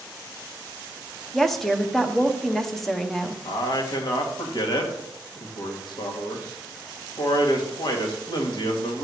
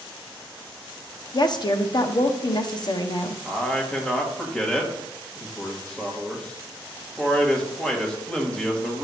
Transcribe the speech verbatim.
Yes, dear, but that won't be necessary now. I cannot forget it, retorted the Sawhorse, for it is quite as flimsy as the